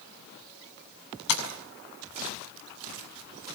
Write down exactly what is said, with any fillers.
(no speech)